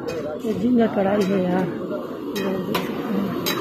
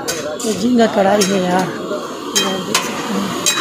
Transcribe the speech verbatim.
ये झींगा कढ़ाई है यार, देख सकते हैं।